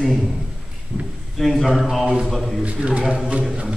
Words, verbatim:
Things aren't always what they appear. We have to look at them